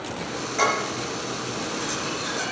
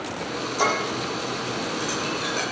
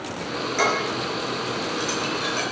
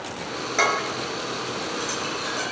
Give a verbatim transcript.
(no speech)